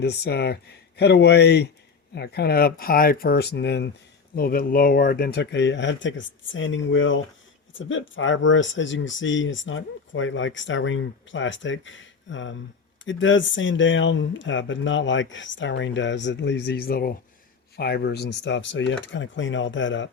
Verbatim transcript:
This uh, cutaway, uh, kind of up high first and then a little bit lower. Then took a, I had to take a sanding wheel. It's a bit fibrous, as you can see. It's not quite like styrene plastic. Um, it does sand down, uh, but not like styrene does. It leaves these little fibers and stuff, so you have to kind of clean all that up.